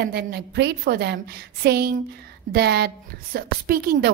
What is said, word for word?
And then I prayed for them, saying that, so speaking the